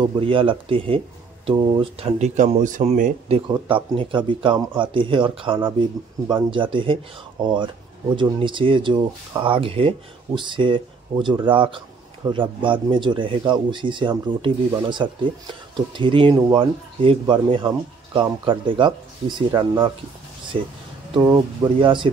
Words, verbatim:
तो बढ़िया लगते हैं। तो ठंडी का मौसम में देखो तापने का भी काम आते हैं और खाना भी बन जाते हैं। और वो जो नीचे जो आग है उससे वो जो राख बाद में जो रहेगा उसी से हम रोटी भी बना सकते। तो थ्री इन वन एक बार में हम काम कर देगा इसी रन्ना से। तो बढ़िया से